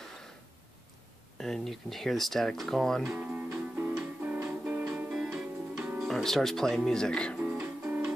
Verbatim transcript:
and you can hear the static gone. And it starts playing music.